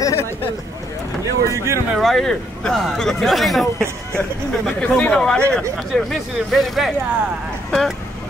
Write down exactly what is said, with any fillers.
Yeah, where you get them at right here. Uh, the casino. The casino right here. You just miss it and bet it back. Yeah.